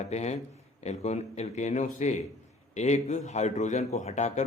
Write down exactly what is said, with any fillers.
हैं। एल्केनों से एक हाइड्रोजन को हटाकर